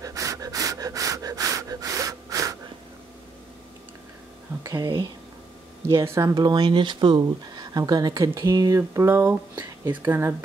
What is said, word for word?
Okay. Yes, I'm blowing this food. I'm going to continue to blow. It's going to